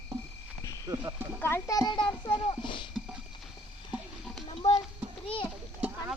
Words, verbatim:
ಕಾಲ್ತಾರ dancer number three